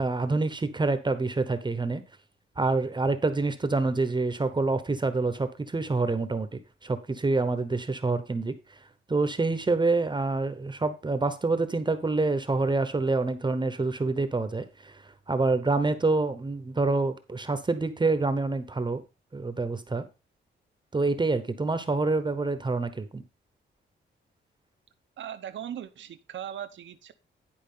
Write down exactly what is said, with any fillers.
আহ, আধুনিক শিক্ষার একটা বিষয় থাকে এখানে। আর আরেকটা জিনিস তো জানো যে যে সকল অফিস আদালত সব কিছুই শহরে, মোটামুটি সব কিছুই আমাদের দেশে শহর কেন্দ্রিক। তো সেই হিসেবে আহ, সব বাস্তবতা চিন্তা করলে শহরে আসলে অনেক ধরনের সুযোগ সুবিধাই পাওয়া যায়। আবার গ্রামে তো উম, ধরো স্বাস্থ্যের দিক থেকে গ্রামে অনেক ভালো আহ, ব্যবস্থা। তো এটাই আর কি। তোমার শহরের ব্যাপারে ধারণা কিরকম? আহ দেখো বন্ধু, শিক্ষা বা চিকিৎসা